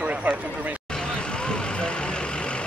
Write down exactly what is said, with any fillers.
Record confirmation.